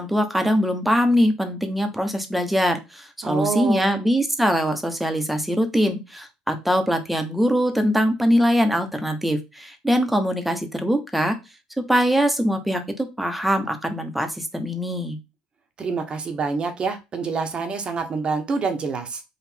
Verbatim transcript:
tua kadang belum paham nih pentingnya proses belajar. Solusinya Oh, bisa lewat sosialisasi rutin atau pelatihan guru tentang penilaian alternatif dan komunikasi terbuka supaya semua pihak itu paham akan manfaat sistem ini. terima kasih banyak ya. Penjelasannya sangat membantu dan jelas.